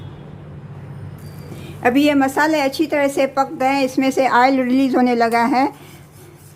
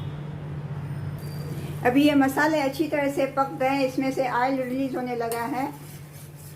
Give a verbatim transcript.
अभी ये मसाले अच्छी तरह से पक गए, इसमें से ऑयल रिलीज़ होने लगा है।